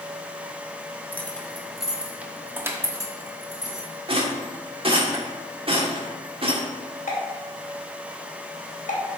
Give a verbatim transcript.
(no speech)